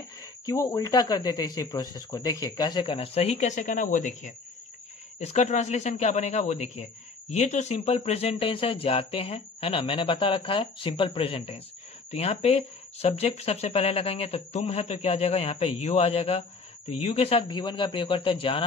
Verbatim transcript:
कि वो उल्टा कर देते इसी प्रोसेस को। देखिए कैसे करना, सही कैसे करना वो देखिए। इसका ट्रांसलेशन क्या बनेगा वो देखिए। ये जो सिंपल प्रेजेंट टेंस है जाते हैं, है ना, मैंने बता रखा है सिंपल प्रेजेंट टेंस। तो यहाँ पे सब्जेक्ट सबसे पहले लगाएंगे तो तुम है, तो क्या आ जाएगा यहाँ पे यू आ जाएगा। तो यू के साथ भी वन का प्रयोग करते हैं जाना